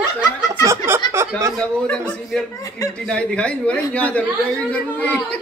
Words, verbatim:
चांद वो सीनियर दिखाई जो है यहाँ जरूर